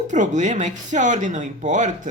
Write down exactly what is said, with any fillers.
O problema é que se a ordem não importa,